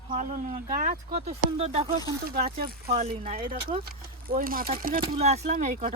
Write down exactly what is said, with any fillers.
ফল হলো না। গাছ কত সুন্দর দেখো, কিন্তু গাছে ফলই না। এই দেখো ওই মাথা থেকে তুলে আসলাম এই কটা।